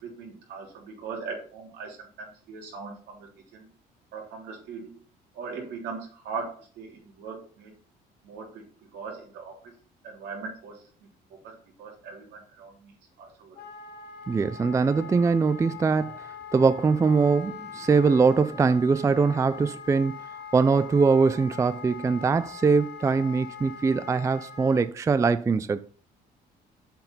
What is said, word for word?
with me also because at home I sometimes hear sounds from the kitchen or from the street, or it becomes hard to stay in work made more be- because in the office the environment forces me to focus because everyone around me is also working. Yes, and another thing I noticed that the work from from home save a lot of time because I don't have to spend one or two hours in traffic, and that saved time makes me feel I have small extra life inside.